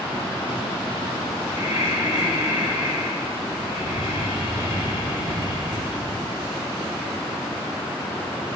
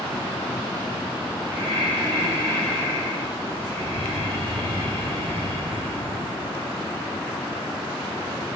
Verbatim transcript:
(no speech)